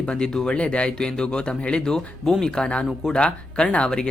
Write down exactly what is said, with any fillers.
ಬಂದಿದ್ದು ಒಳ್ಳೆಯದೇ ಆಯಿತು ಎಂದು ಗೌತಮ್ ಹೇಳಿದ್ದು, ಭೂಮಿಕಾ ನಾನು ಕೂಡ ಕರ್ಣ ಅವರಿಗೆ